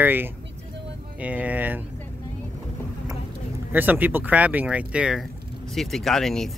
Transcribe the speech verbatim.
And there's some people crabbing right there. See if they got anything.